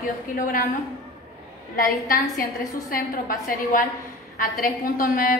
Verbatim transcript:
dos kilogramos, la distancia entre sus centros va a ser igual a tres punto nueve